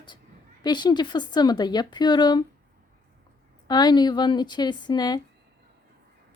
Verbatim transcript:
beşinci fıstığımı da yapıyorum. Aynı yuvanın içerisine